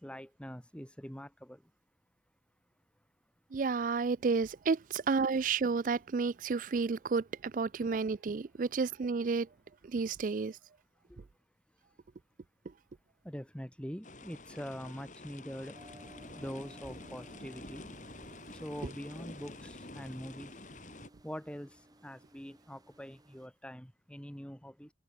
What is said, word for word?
lightness is remarkable. Yeah, it is. It's a show that makes you feel good about humanity, which is needed these days. Definitely, it's a much needed dose of positivity. So, beyond books and movies, what else has been occupying your time? Any new hobbies?